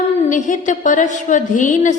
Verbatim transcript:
निहित परश्वधीन